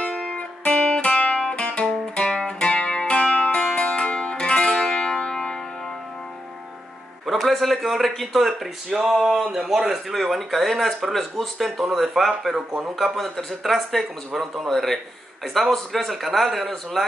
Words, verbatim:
Bueno, pues ahí le quedó el requinto de Prisión de Amor al estilo Giovanni Cadena. Espero les guste en tono de fa, pero con un capo en el tercer traste como si fuera un tono de re. Ahí estamos, suscríbanse al canal, regálenos un like.